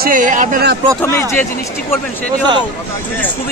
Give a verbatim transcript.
আপনারা প্রথমে যে জিনিসটি করবেন সেটি হলো যদি